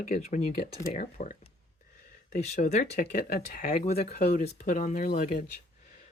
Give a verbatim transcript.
luggage when you get to the airport. They show their ticket, a tag with a code is put on their luggage.